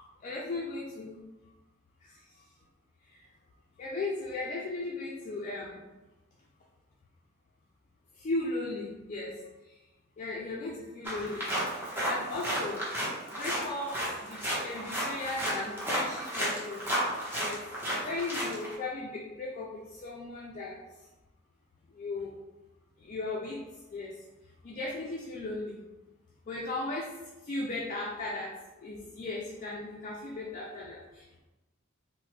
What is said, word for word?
Honestly, going to you're going to you're definitely going to um feel lonely. Yes, you're, you're going to feel lonely. And also, break up the um, betrayals and friendship lessons. Yes, when you probably break break up with someone that you you are with, yes, you definitely feel lonely. But you can always feel better after that. Is yes, you can you can feel better after that.